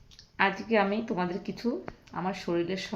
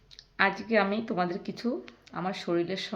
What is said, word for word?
আজকে আমি তোমাদের কিছু আমার শরীরের